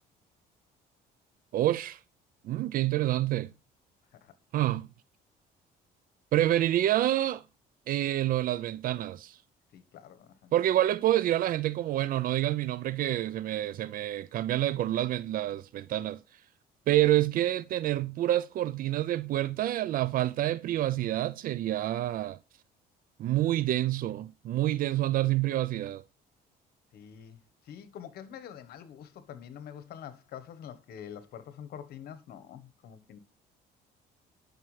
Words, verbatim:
Osh, mm, qué interesante. Ah, preferiría eh, lo de las ventanas. Sí, claro. Ajá. Porque igual le puedo decir a la gente como, bueno, no digas mi nombre que se me, se me cambian de color las, ven- las ventanas. Pero es que tener puras cortinas de puerta, la falta de privacidad sería muy denso, muy denso andar sin privacidad. Sí, sí, como que es medio de mal gusto también. No me gustan las casas en las que las puertas son cortinas, no, como que